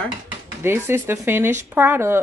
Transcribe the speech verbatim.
This is the finished product.